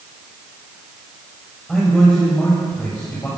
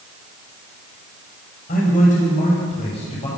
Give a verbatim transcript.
I'm going to the marketplace to buy